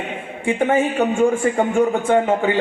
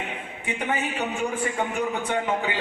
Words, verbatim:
कितना ही कमजोर से कमजोर बच्चा नौकरी